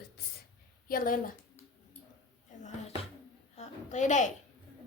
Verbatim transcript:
يلا يلا طيب